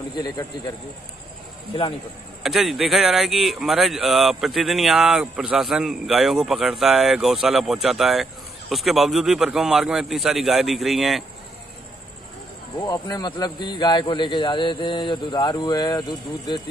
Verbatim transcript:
उनके लिए इकट्ठी करके खिलानी पड़ती है। अच्छा जी, देखा जा रहा है कि महाराज प्रतिदिन यहाँ प्रशासन गायों को पकड़ता है, गौशाला पहुंचाता है, उसके बावजूद भी परिक्रमा मार्ग में इतनी सारी गाय दिख रही हैं। वो अपने मतलब की गाय को लेके जा रहे थे, जो दुधारू है, दूध दूध देती